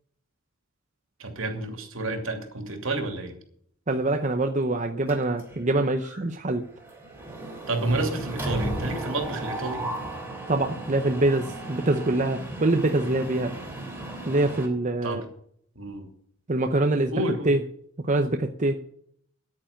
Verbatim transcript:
طب يا ابن الأسطورة، أنت أنت كنت إيطالي ولا إيه؟ خلي بالك انا برضو على الجبل، انا في الجبل ماليش ماليش حل. طب بمناسبة الإيطالي، أنت ليك في المطبخ الإيطالي؟ طبعا ليا في البيتز البيتز كلها، كل البيتز ليا فيها. ليا في ال- طب. مم. في المكرونه قول قول. الاسباجيتيه، مكرونه اسباجيتيه.